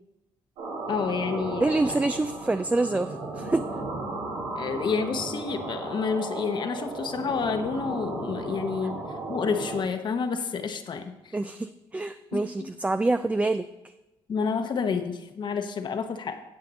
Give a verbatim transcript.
آه، ليه يعني الإنسان يشوف لسان الزوافة؟ يعني بصي، ما مش يعني انا شفته الصراحه لونه م- يعني مقرف شويه، فاهمه؟ بس قشطه يعني. ماشي، انت بتصعبيها، خدي بالك. ما انا واخده بالي، معلش بقى باخد حقي.